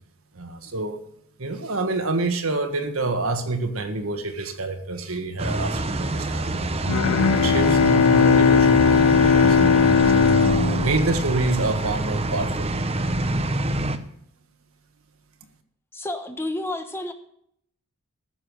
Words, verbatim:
Uh, so, you know, I mean, Amish uh, didn't uh, ask me to blindly worship his characters. He had asked me to understand the shapes of uh, emotion that made the stories uh, far more powerful. So, do you also like